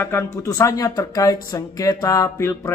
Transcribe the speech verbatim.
akan putusannya terkait sengketa Pilpres